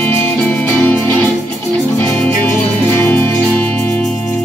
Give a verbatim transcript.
(no speech)